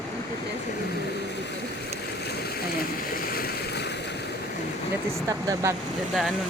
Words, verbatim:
Ayan. Let's stop the back, the ano